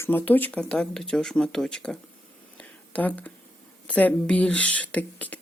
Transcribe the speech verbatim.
шматочка, так, до цього шматочка. Так, це більш так,